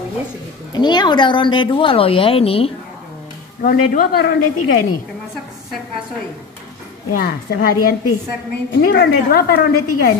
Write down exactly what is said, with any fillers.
Ini yang udah ronde dua loh ya ini. Ronde dua apa ronde tiga ini? Termasuk Chef Asoy. Ya, Chef Haryanti. Ini ronde dua apa ronde tiga ini?